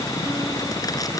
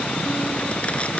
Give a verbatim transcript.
(no speech)